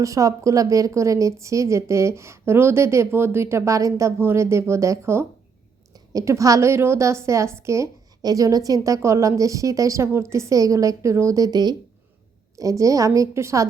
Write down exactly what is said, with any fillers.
সবগুলা বের করে নিচ্ছি যেতে রোদে দেব, দুইটা বারান্দা ভরে দেব। দেখো একটু ভালোই রোদ আছে আজকে, এই জন্য চিন্তা করলাম যে শীত আইসা পড়তেছে এগুলো একটু রোদে দেই। এই যে আমি একটু সাজ